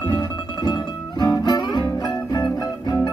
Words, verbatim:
(no speech)